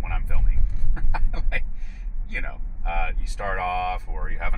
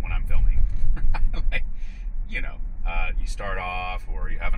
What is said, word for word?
when I'm filming. Like, you know, uh, you start off or you have an